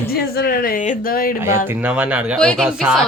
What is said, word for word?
తిన్నామని అడగ